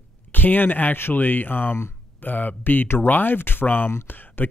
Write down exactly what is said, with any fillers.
can actually um, uh, be derived from the